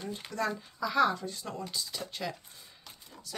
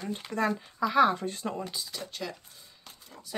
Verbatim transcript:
but then I have, I just not wanted to touch it. So